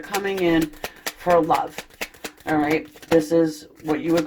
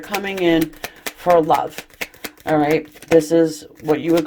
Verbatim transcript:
coming in for love. All right, this is what you would